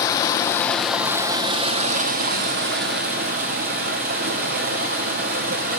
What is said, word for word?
(no speech)